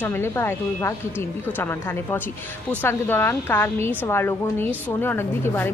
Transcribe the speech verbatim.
मिलने पर आयकर विभाग की टीम भी कुचामन थाने पहुंची। पूछताछ के दौरान कार में सवार लोगों ने सोने और नकदी के बारे में